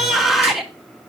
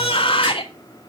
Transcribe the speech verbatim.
God!